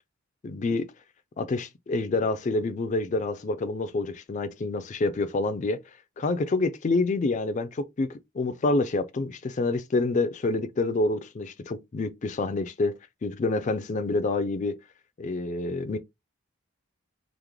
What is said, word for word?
Bir ateş ejderhasıyla bir buz ejderhası bakalım nasıl olacak işte Night King nasıl şey yapıyor falan diye. Kanka çok etkileyiciydi yani ben çok büyük umutlarla şey yaptım. İşte senaristlerin de söyledikleri doğrultusunda işte çok büyük bir sahne işte Yüzüklerin Efendisi'nden bile daha iyi bir e,